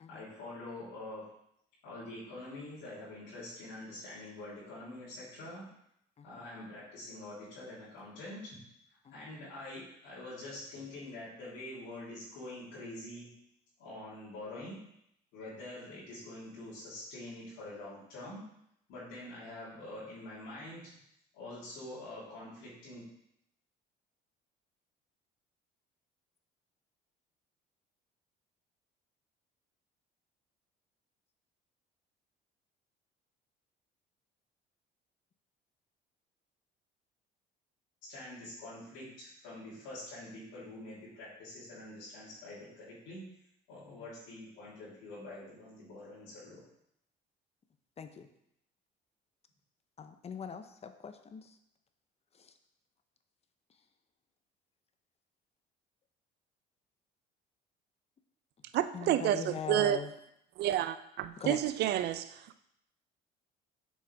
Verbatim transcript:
I follow uh, all the economies. I have interest in understanding world economy, et cetera. Uh, I'm practicing auditor and accountant, and I I was just thinking that the way world is going crazy on borrowing, whether it is going to sustain it for a long term. But then I have uh, in my mind also a conflicting. Stand this conflict from the first time people who maybe practices and understands Bible correctly. Or what's the point of view of Bible on the borrowing solo? Thank you. Um, anyone else have questions? I think that's a good, yeah. This is Janice.